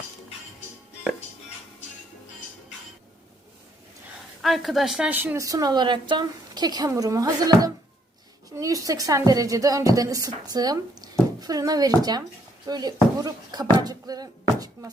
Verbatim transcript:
Arkadaşlar şimdi son olarak da kek hamurumu hazırladım. Şimdi yüz seksen derecede önceden ısıttığım fırına vereceğim. Böyle vurup kabarcıkların çıkması